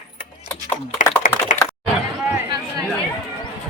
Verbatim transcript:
(no speech)